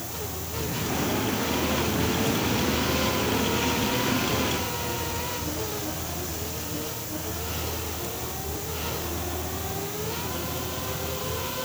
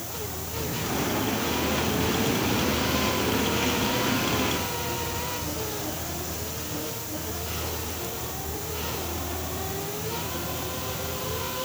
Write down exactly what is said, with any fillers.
(no speech)